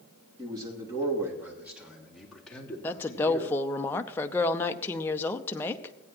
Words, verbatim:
He was in the doorway by this time, and he pretended. That's a doleful remark for a girl nineteen years old to make.